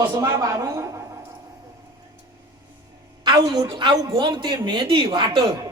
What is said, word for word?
ઓસમા બારું આવું મોટું આવું ગોમ તે મેદી વાટ